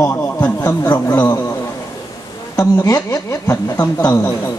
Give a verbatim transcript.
Thần tâm rộng lượng, tâm ghét, thần tâm từ.